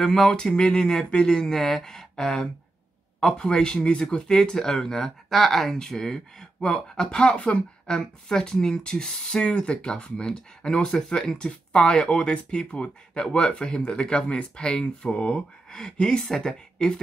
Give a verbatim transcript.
A multi-millionaire, billionaire, um, Operation Musical Theatre owner, that Andrew, well, apart from um, threatening to sue the government and also threatening to fire all those people that work for him that the government is paying for, he said that if